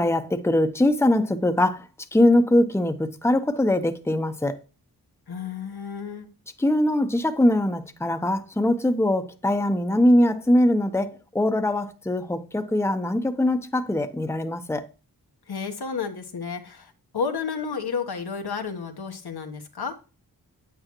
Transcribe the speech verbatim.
やってくる小さな粒が地球の空気にぶつかることでできています。へー。地球の磁石のような力がその粒を北や南に集めるので、オーロラは普通北極や南極の近くで見られます。へえ、そうなんですね。オーロラの色がいろいろあるのはどうしてなんですか？